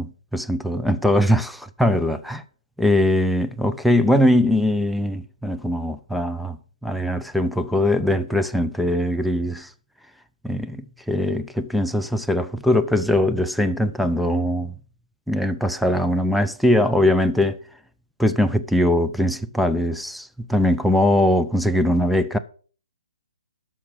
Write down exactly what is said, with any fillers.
pues en todo, en todo lado, la verdad. Eh, ok, bueno, y, y, bueno, como para alejarse un poco de- del presente gris, eh, ¿qué, qué piensas hacer a futuro? Pues yo, yo estoy intentando eh, pasar a una maestría. Obviamente, pues mi objetivo principal es también como conseguir una beca